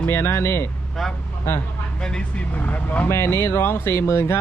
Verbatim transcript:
เมียหน้านี่ครับอ่ะแม่นี้สี่หมื่นครับร้องแม่นี้ร้องสี่หมื่นครับ